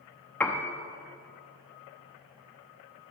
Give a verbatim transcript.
(no speech)